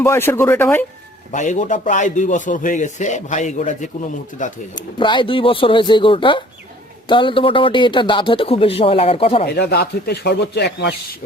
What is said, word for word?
বয়সের গরু এটা ভাই? ভাই এই গরুটা প্রায় দুই বছর হয়ে গেছে ভাই, এই গরুটা যে কোনো মুহূর্তে দাঁত হয়ে যাবে। প্রায় দুই বছর হয়েছে এই গরুটা, তাহলে তো মোটামুটি এটা দাঁত হইতে খুব বেশি সময় লাগার কথা না। এটা দাঁত হইতে সর্বোচ্চ এক মাস